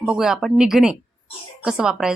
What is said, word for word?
बघूया आपण निघणे कसं वापरायचं.